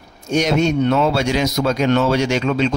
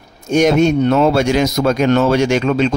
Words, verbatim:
ये अभी नौ बज रहे हैं, सुबह के नौ बजे। देख लो बिल्कुल